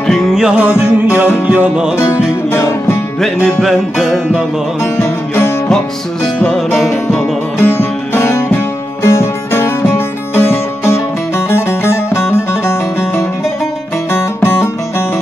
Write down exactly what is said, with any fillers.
Dünya dünya yalan dünya, beni benden alan dünya, haksızlara alan dünya.